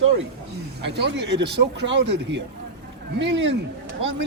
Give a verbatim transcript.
Sorry, I told you it is so crowded here. Million, one million.